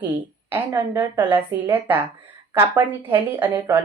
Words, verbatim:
કી N અંદર તલાશી લેતા કાપડની થેલી અને ટ્રોલી